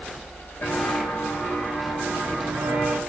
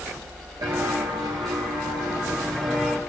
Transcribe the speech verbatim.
(no speech)